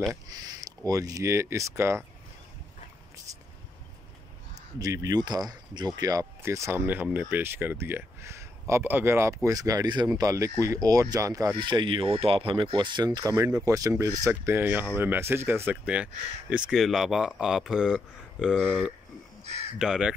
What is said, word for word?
है और ये इसका रिव्यू था जो कि आपके सामने हमने पेश कर दिया है। अब अगर आपको इस गाड़ी से मुताल्लिक कोई और जानकारी चाहिए हो तो आप हमें क्वेश्चन कमेंट में क्वेश्चन भेज सकते हैं या हमें मैसेज कर सकते हैं। इसके अलावा आप डायरेक्ट